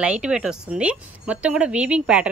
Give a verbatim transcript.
Light weight వస్తుంది. మొత్తం కూడా వీవింగ్ ప్యాటర్న్